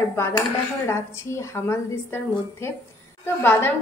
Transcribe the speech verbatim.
আর বাদামটা এখন রাখছি হামাল দিস্তার মধ্যে। তো বাদাম